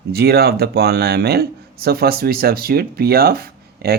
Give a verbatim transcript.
zero of the polynomial. So first we substitute p of